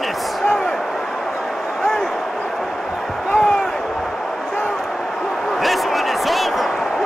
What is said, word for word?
This one is over.